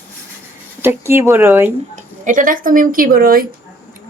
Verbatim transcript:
এটা কি বড়ই? এটা দেখ তো মিম কি বড়ই?